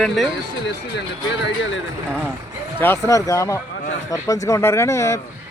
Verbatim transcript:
చేస్తున్నారు గ్రామ సర్పంచ్గా ఉన్నారు కానీ